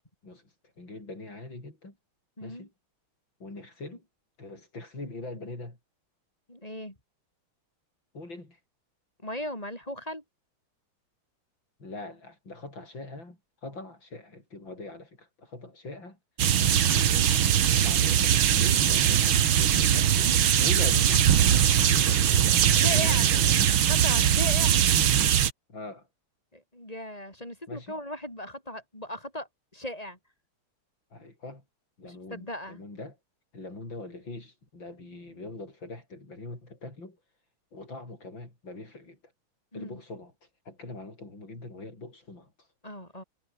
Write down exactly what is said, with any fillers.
بص يا ستي، بنجيب البانيه عادي جدا. مم. ماشي. ونغسله. بس تغسليه بايه بقى البانيه ده؟ ايه؟ قول انت. ميه وملح وخل. لا لا، ده خطأ شائع، خطأ شائع، انت معدية على فكرة، ده خطأ شائع. وبعدين وبعدين تغسليه وبعدين تغسليه نفس الغسولة الغسولة شائع. الغسولة خطأ شائع. اه. يا عشان نسيت ماشي. مكون واحد بقى خطأ بقى خطأ شائع. ايوه. مش ليمون، مصدقة. الليمون ده، الليمون ده ولا فيش ده بي... بيفضل في ريحة البانيه وانت بتاكله. وطعمه كمان ده بيفرق جدا. مم. البقسماط، هتكلم عن نقطة مهمة جدا وهي البقسماط. اه اه.